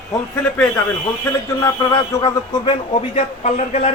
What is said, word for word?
হোলসেলে পেয়ে যাবেন। হোলসেলের জন্য আপনারা যোগাযোগ করবেন অভিজাত পার্লার গ্যালারি।